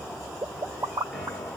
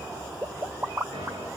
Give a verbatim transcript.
(no speech)